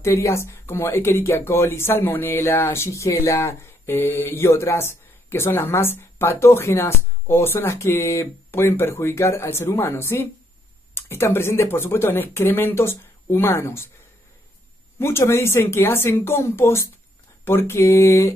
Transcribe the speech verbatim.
bacterias como Escherichia coli, Salmonella, Shigella eh, y otras que son las más patógenas o son las que pueden perjudicar al ser humano, ¿sí? Están presentes, por supuesto, en excrementos humanos. Muchos me dicen que hacen compost porque